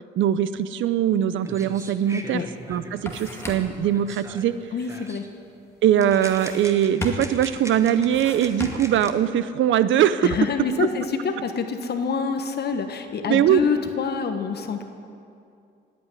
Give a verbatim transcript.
nos restrictions ou nos intolérances alimentaires. C enfin, ça, c'est quelque chose qui s'est quand même démocratisé Oui, c'est vrai. et heu et des fois, tu vois, je trouve un allié et du coup, bah, on fait front à deux. Mais ça, c'est super parce que tu te sens moins seule et à Mais oui! deux-trois, on s'ent